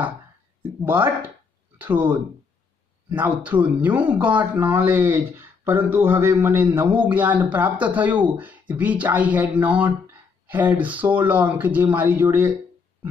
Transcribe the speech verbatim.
but through now through new got knowledge, પરંતુ હવે મને નવું જ્ઞાન પ્રાપ્ત થયું, which I had not had so long, કે જે મારી જોડે